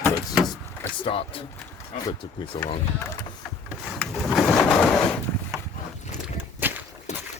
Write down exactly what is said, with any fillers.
So it's just, I stopped, so it took me so long.